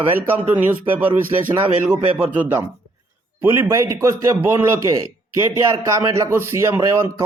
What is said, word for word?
Welcome to news paper విశ్లేషణ. వెలుగు paper చూద్దాం. పులి బయటికి వస్తే బోన్లోకే కేటీఆర్ కామెంట్లకు సీఎం రేవంత్